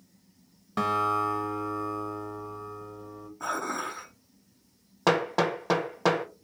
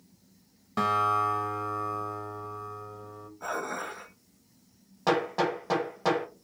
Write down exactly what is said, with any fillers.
(no speech)